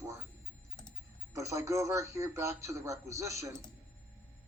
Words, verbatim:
for. But if I go over here back to the requisition,